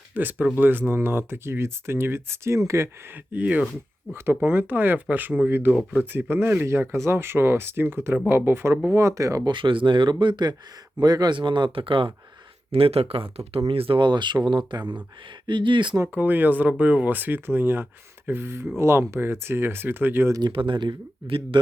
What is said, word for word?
десь приблизно на такій відстані від стінки. І хто пам'ятає, в першому відео про ці панелі я казав, що стінку треба або фарбувати, або щось з нею робити, бо якась вона така не така. Тобто мені здавалося, що воно темно. І дійсно, коли я зробив освітлення лампи, ці світлодіодні панелі від